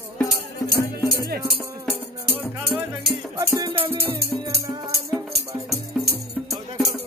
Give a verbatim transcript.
(no speech)